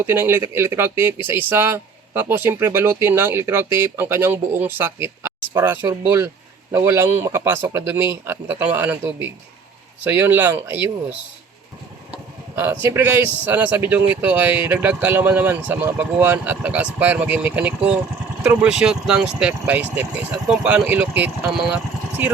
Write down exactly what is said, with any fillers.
Balutin ng electrical tape isa-isa. Tapos siyempre balutin ng electrical tape ang kanyang buong sakit para sureball na walang makapasok na dumi at matatamaan ng tubig. So yun lang, ayos. Uh, siyempre guys, sana sa video ito ay dagdag kaalaman naman sa mga baguhan at nag-aspire maging mekaniko. Troubleshoot ng step by step guys at kung paano i-locate ang mga